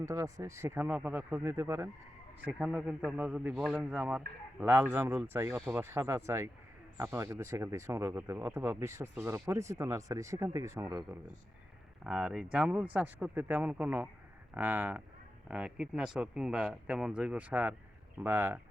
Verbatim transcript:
Centre আছে, সেখানেও আপনারা খোঁজ নিতে পারেন। সেখানেও কিন্তু আপনারা যদি বলেন যে আমার লাল জামরুল চাই অথবা সাদা চাই, আপনারা কিন্তু সেখান থেকে সংগ্রহ করতে পারবেন, অথবা বিশ্বস্ত যারা পরিচিত নার্সারি সেখান থেকে সংগ্রহ করবেন। আর এই জামরুল চাষ করতে তেমন কোনো কীটনাশক কিংবা তেমন জৈব সার বা